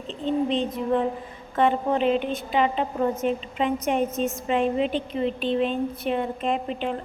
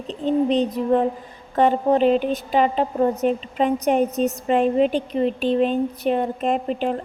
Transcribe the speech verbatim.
individual, corporate, startup project, franchises, private equity, venture capital